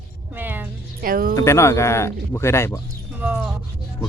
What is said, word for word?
แม่นตั้งแต่น้อยก็บ่เคยได้บ่บ่